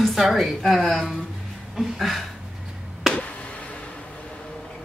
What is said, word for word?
I'm sorry. Um,